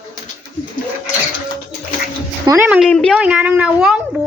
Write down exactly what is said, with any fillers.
Muna mang limpyo, nga nang nawong.